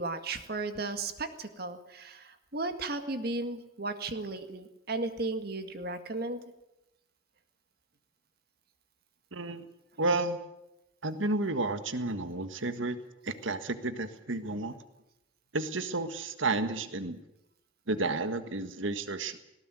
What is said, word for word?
watch for the spectacle. What have you been watching lately? Anything you'd recommend? Mm, well, I've been rewatching an old favorite, a classic detective novel. It's just so stylish and the dialogue is razor sharp.